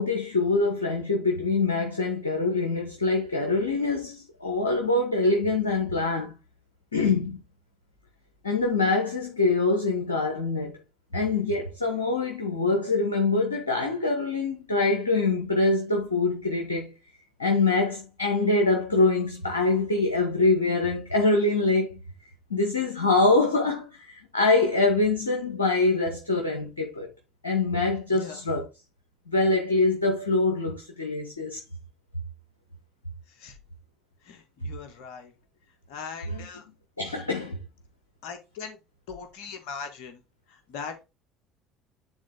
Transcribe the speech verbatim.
they show the friendship between Max and Caroline. It's like Caroline is all about elegance and plan, and the Max is chaos incarnate. And yet somehow it works. Remember the time Caroline tried to impress the food critic, and Max ended up throwing spaghetti everywhere, and Caroline like, this is how I evinced my restaurant tippet. And Max just Yeah. shrugs. Well, at least the floor looks delicious. You are right. And uh, I can totally imagine that